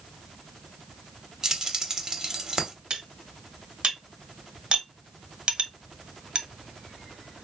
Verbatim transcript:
(no speech)